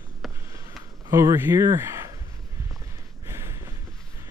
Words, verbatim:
Over here,